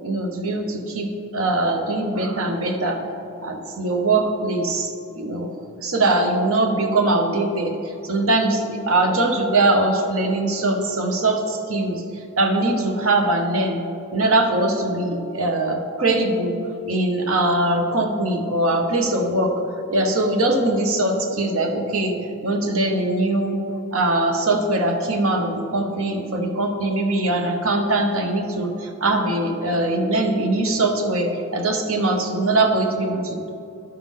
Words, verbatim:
you know, to be able to keep uh, doing better and better at your workplace, you know, so that you will not become outdated. Sometimes our jobs require us learning soft, some soft skills that we need to have and learn in order for us to be uh, credible in our company or our place of work. Yeah, so we just need these soft skills like, okay, you want to learn a new uh, software that came out of the company for the company. Maybe you're an accountant and you need to have a, uh, learn a new software that just came out in order for you to be able to